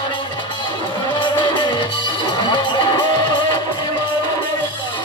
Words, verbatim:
(no speech)